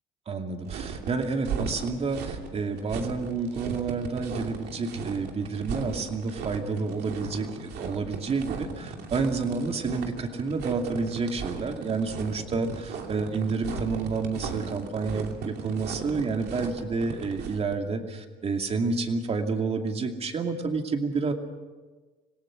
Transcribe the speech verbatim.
Anladım. Yani, evet, aslında, eee, bazen bu uygulamalardan gelebilecek, eee, bildirimler aslında faydalı olabilecek olabileceği gibi aynı zamanda senin dikkatini de dağıtabilecek şeyler. Yani, sonuçta, eee, indirim tanımlanması, kampanya yap yapılması, yani, belki de, eee, ileride, eee, senin için faydalı olabilecek bir şey ama tabii ki bu biraz